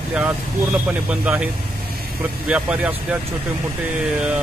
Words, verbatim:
ते आज पूर्णपणे बंद आहेत. व्यापारी असू द्या, छोटे मोठे